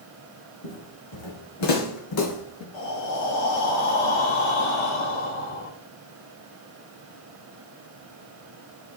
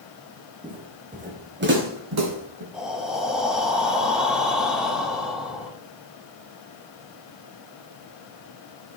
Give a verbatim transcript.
(no speech)